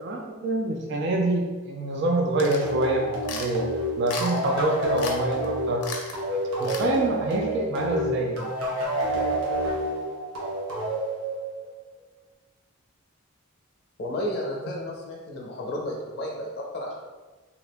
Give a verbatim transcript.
كمان السنة دي النظام اتغير شوية في الكلية، بقى في محاضرات كده أونلاين أكتر، مش فاهم هيفرق معانا إزاي ده؟ والله انا فاهم، ناس سمعت ان المحاضرات بقت اونلاين بقت اكتر عشان